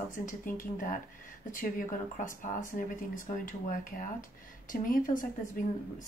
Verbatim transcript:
into thinking that the two of you are going to cross paths and everything is going to work out. To me, it feels like there's been